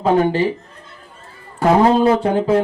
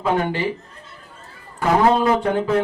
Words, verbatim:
పనండి. ఖమ్మంలో చనిపోయిన